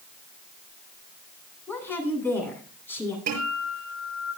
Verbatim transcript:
What have you there? She asked.